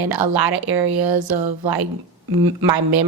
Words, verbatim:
in a lot of areas of like my memory